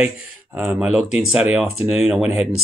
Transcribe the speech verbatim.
Um, I logged in Saturday afternoon. I went ahead and